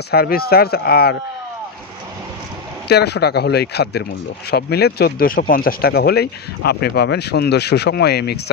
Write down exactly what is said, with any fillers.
Service charge আর তেরোশো টাকা হলো এই খাদ্যের মূল্য। সব মিলে চোদ্দোশো পঞ্চাশ টাকা হলেই আপনি পাবেন সুন্দর সুষম এই মিক্সার।